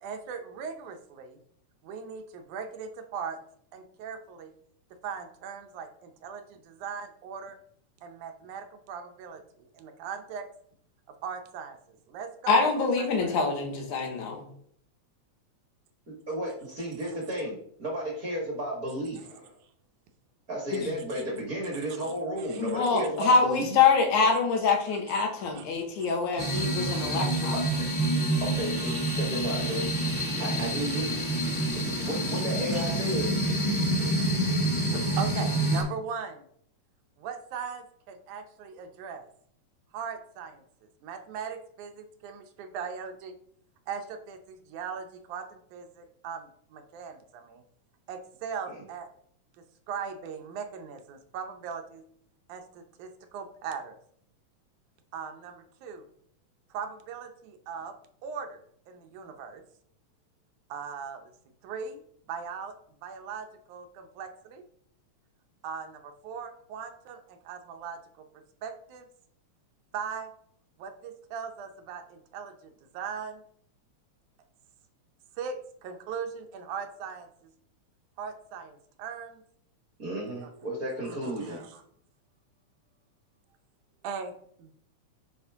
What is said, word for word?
answer it rigorously, we need to break it into parts and carefully define terms like intelligent design, order, and mathematical probability in the context of hard sciences. Let's go. I don't believe in intelligent design, though. Wait, see, that's the thing. Nobody cares about belief. I said that, but at the beginning of this whole room, nobody well, cares about how belief. We started, Adam was actually an atom, A T O M. He was an electron. Okay, check this out. I, I do what, what the heck I did? Okay, number one. What science can actually address? Hard sciences, mathematics, physics, chemistry, biology, astrophysics, geology, quantum physics, um, mechanics, I mean, excel at describing mechanisms, probabilities, and statistical patterns. Um, number two, probability of order in the universe. Uh, let's see, three, bio biological complexity. Uh, number four, quantum and cosmological perspectives. Five, what this tells us about intelligent design. Six, conclusion in hard sciences, hard science terms. Mm-hmm. What's that conclusion? And